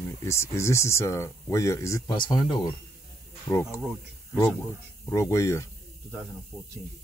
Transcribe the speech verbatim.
Is is this is a what year? Is it Pathfinder or Rogue? Uh, Rogue. Rogue. Rogue. Rogue what year? twenty fourteen.